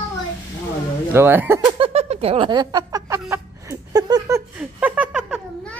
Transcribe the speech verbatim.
Rồi. Rồi. Kéo lại.